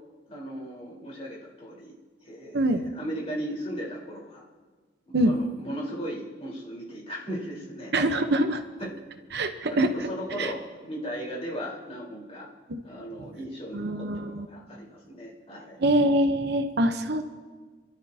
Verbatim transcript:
あの申し上げた通り、はい、えー、アメリカに住んでた頃は、うん、そのものすごい本数見ていたんでですねその頃見た映画では何本かあの印象に残っているものがありますね。はい、えー、あ、そう